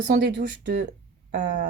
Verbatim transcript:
Ce sont des douches de euh,